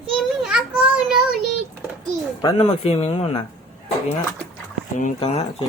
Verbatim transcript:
Swimming ako, no lifting. Paano mag-swimming muna? Sige nga. Swimming ka nga.